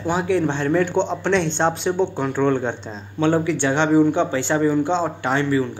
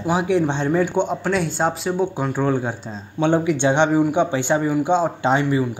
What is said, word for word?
वहाँ के एनवायरनमेंट को अपने हिसाब से वो कंट्रोल करते हैं, मतलब कि जगह भी उनका, पैसा भी उनका और टाइम भी उनका।